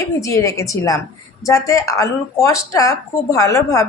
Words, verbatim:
ভিজিয়ে রেখেছিলাম যাতে আলুর কষটা খুব ভালোভাবে